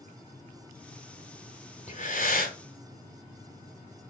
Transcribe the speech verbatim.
(no speech)